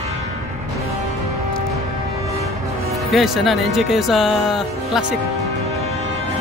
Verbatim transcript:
Guys, sana na-enjoy kayo sa classic.